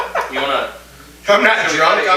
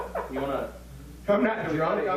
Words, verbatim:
You wanna? I'm not drunk.